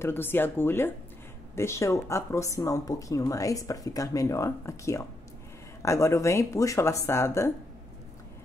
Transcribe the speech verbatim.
Introduzir a agulha, deixa eu aproximar um pouquinho mais para ficar melhor, aqui, ó. Agora, eu venho e puxo a laçada,